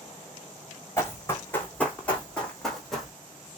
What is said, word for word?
(no speech)